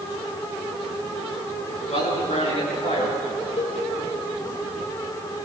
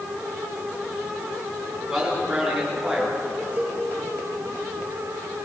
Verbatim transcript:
Father, burning in the fire.